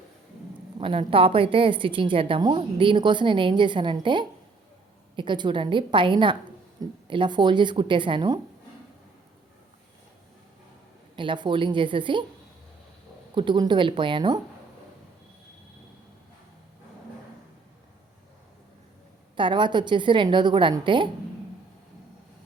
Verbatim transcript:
మనం టాప్ అయితే స్టిచ్చింగ్ చేద్దాము. దీనికోసం నేను ఏం చేశానంటే ఇక్కడ చూడండి పైన ఇలా ఫోల్డ్ చేసి కుట్టేశాను. ఇలా ఫోల్డింగ్ చేసేసి కుట్టుకుంటూ వెళ్ళిపోయాను. తర్వాత వచ్చేసి రెండోది కూడా అంతే.